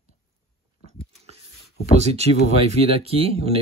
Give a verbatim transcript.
O positivo vai vir aqui, o